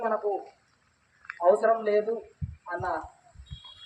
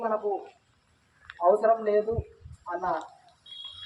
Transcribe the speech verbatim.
మనకు అవసరం లేదు అన్న